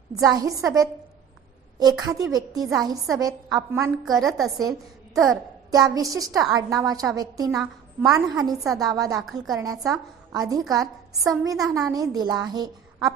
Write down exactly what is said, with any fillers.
जाहीर सभेत एखादी व्यक्ती जाहीर सभेत अपमान करत असेल तर त्या विशिष्ट आडनावाच्या व्यक्तींना मानहानीचा दावा दाखल करण्याचा अधिकार संविधानाने दिला आहे।